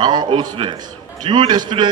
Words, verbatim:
our old students. To you, the students,